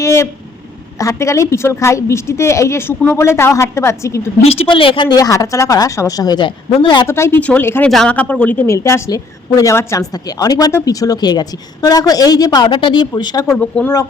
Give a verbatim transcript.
হাঁটতে গেলেই পিছল খাই। বৃষ্টিতে এই যে শুকনো বলে তাও হাঁটতে পারছি, কিন্তু বৃষ্টি পড়লে এখান দিয়ে হাঁটাচলা করা সমস্যা হয়ে যায়। বন্ধুরা এতটাই পিছল, এখানে জামা কাপড় গলিতে মেলতে আসলে পড়ে যাওয়ার চান্স থাকে। অনেকবার তো পিছলও খেয়ে গেছি। তো দেখো এই যে পাউডারটা দিয়ে পরিষ্কার করবো, কোনো রকম